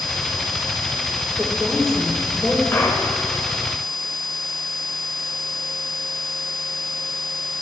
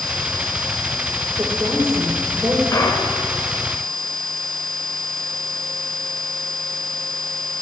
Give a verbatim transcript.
Technology very